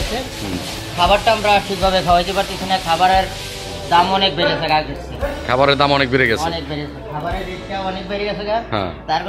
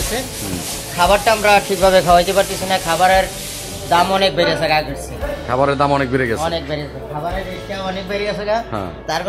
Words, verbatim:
খাবারটা আমরা ঠিকভাবে খাওয়াইতে পারতেছি না, খাবারের দাম অনেক বেড়ে গেছে, খাবারের দাম অনেক বেড়ে গেছে, অনেক বেড়ে গেছে, খাবারের রেটটা অনেক বেড়ে গেছে। হ্যাঁ, তার